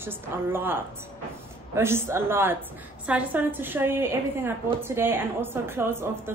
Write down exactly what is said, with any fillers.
just a lot. It was just a lot. So I just wanted to show you everything I bought today and also close off the